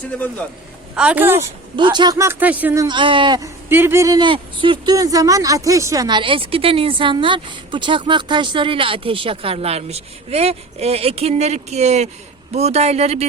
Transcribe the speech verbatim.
Arkadaş, bu, bu çakmak taşının e, birbirine sürttüğün zaman ateş yanar. Eskiden insanlar bu çakmak taşlarıyla ateş yakarlarmış ve e, ekinleri, e, buğdayları bir